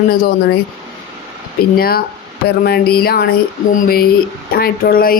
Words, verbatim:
ആണ് തോന്നണേ. പിന്നെ പെർമനൻറ്റിയിലാണ് മുംബൈ ആയിട്ടുള്ള